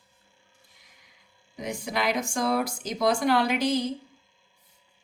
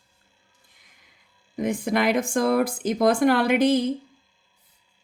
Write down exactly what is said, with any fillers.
This Knight of Swords, ఈ person already